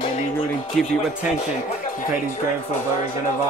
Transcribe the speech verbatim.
and he wouldn't give you attention. He played his grandfather version of